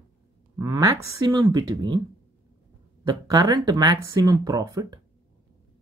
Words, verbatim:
maximum between the current maximum profit